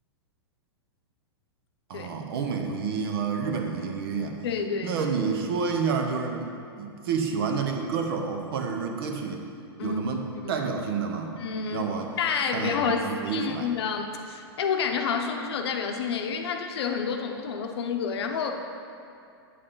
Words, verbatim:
啊，欧美流行音乐和日本流行音乐。对对那对，你说一下儿就是你最喜欢的这个歌手儿或者是歌曲有什么代表性的吗？让嗯，我代表看看能不能回忆起来。性的，哎，我感觉好像说不出有代表性的，因为它就是有很多种不同的风格。然后